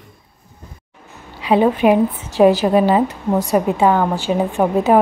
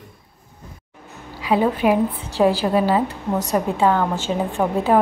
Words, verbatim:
Hello friends, जय जगन्नाथ। मु सबिता, आम चैनल सबिता